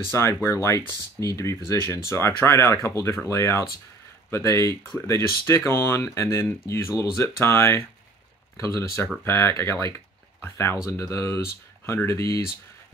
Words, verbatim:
decide where lights need to be positioned. So I've tried out a couple different layouts, but they they just stick on and then use a little zip tie. Comes in a separate pack. I got like a thousand of those, a hundred of these.